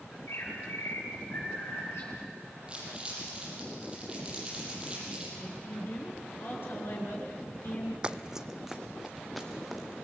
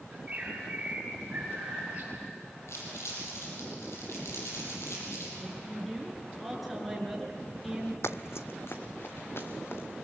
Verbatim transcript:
Mhm. I'll tell my mother. And